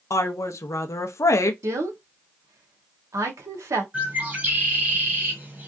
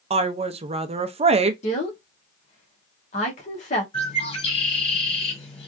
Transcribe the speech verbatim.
I was rather afraid. Still, I confess.